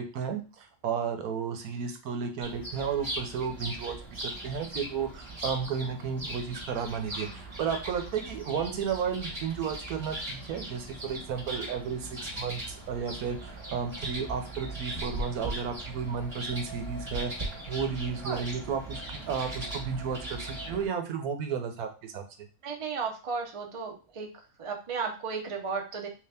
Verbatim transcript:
देखते हैं और वो सीरीज़ को लेके देखते हैं और ऊपर से वो बिंज वॉच भी करते हैं, फिर वो um, कहीं ना कहीं वो चीज़ ख़राब मानी जाए। पर आपको लगता है कि once in a while binge watch करना ठीक है? जैसे for example every six months या फिर three after three four months अगर आपकी कोई मनपसंद सीरीज़ है वो रिलीज़ हो रही है तो आप उस आप उसको बिंज वॉच कर सकते हो, या फिर वो भी गलत है आपके हिसाब से? नहीं, नहीं, ऑफ कोर्स वो तो एक अपने आप को एक रिवॉर्ड तो